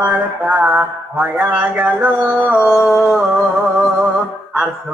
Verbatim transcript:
বার্তা হয়ে গেল আর